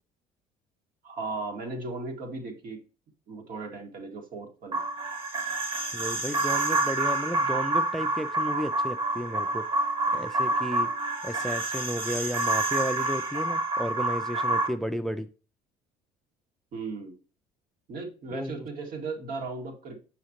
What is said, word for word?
हाँ, मैंने John Wick अभी देखी, वो थोड़े टाइम पहले, जो फोर्थ वाली। वही भाई, जॉन विक बढ़िया, मतलब जॉन विक टाइप की एक्शन मूवी अच्छी लगती है मेरे को। ऐसे कि असैसिन हो गया, या माफिया वाली जो होती है ना, ऑर्गेनाइजेशन होती है बड़ी बड़ी। हम्म। नहीं, वो वैसे उसमें जैसे द, द राउंड अप कर